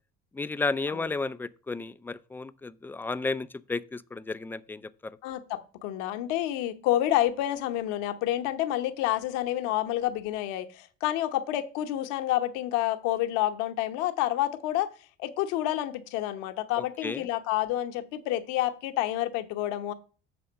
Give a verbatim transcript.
మీరిలా అవును. నియమాలేమైనా పెట్టుకొని మరి ఫోన్‌కొద్దు ఆన్‌లైన్ నుంచి బ్రేక్ తీసుకోవడం జరిగిందంటే ఏం చెప్తారు? ఆ! తప్పకుండా. అంటే ఈ కోవిడ్ అయిపోయిన సమయంలోనే అప్పుడేంటంటే మళ్ళీ క్లాసెస్ అనేవి నార్మల్‌గా బిగిన్ అయ్యాయి. కానీ ఒకప్పుడు ఎక్కువ చూసాను గాబట్టి ఇంకా కోవిడ్ లాక్‌డౌన్ టైమ్‌లో ఆ తర్వాత కూడా ఎక్కువ చూడాలనిపిచ్చేదనమాట. కాబట్టి ఓకే. ఇంక ఇలా కాదు అని చెప్పి ప్రతి యాప్‌కి టైమర్ పెట్టుకోవడము.